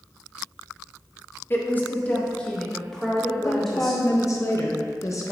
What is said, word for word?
It was the death key, a proud Atlantis. Five minutes later, the